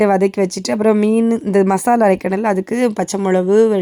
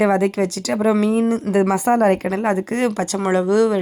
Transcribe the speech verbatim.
வதக்கி வச்சுட்டு அப்புறம் மீன் இந்த மசாலா அரைக்கணும்ல அதுக்கு பச்சை மிளகு